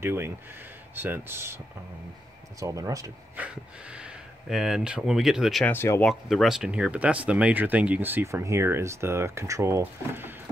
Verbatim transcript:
doing, since um, it's all been rusted. And when we get to the chassis, I'll walk the rest in here, but that's the major thing you can see from here is the control